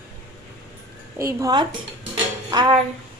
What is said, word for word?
এই ভাত আর